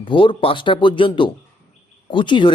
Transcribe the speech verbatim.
ভোর পাঁচটা পর্যন্ত কুচি ধরে